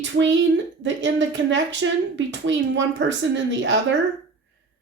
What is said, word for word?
between the in the connection between one person and the other,